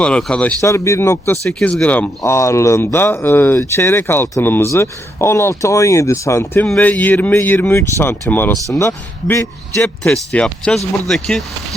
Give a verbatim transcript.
var arkadaşlar. bir nokta sekiz gram ağırlığında e, çeyrek altınımızı on altı on yedi santim ve yirmi yirmi üç santim arasında bir cep testi yapacağız. Buradaki